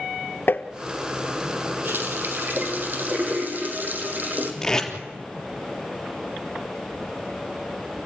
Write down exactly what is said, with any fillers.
(no speech)